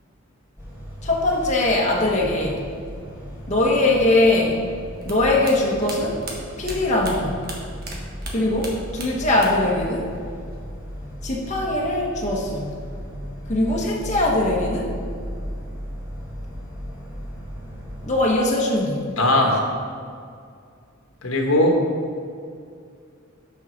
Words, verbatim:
첫 번째 아들에게 너희에게 너에게 줄 것은 필이라노라. 그리고 둘째 아들에게는 지팡이를 주었습니다. 그리고 셋째 아들에게는 너가 이어서 해주면 돼. 아 그리고